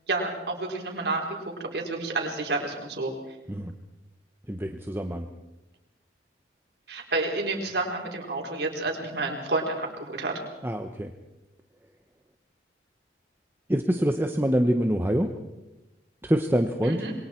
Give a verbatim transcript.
ja, auch wirklich noch mal nachgeguckt, ob jetzt wirklich alles sicher ist und so. Mhm. In welchem Zusammenhang? Äh, in dem Zusammenhang mit dem Auto jetzt, als mich mein Freund dann abgeholt hat. Ah, okay. Jetzt bist du das erste Mal in deinem Leben in Ohio, triffst deinen Freund. Mhm.